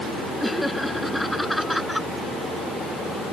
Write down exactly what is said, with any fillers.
(no speech)